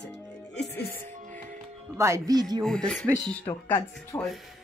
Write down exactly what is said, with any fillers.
es ist mein Video, das finde ich doch ganz toll.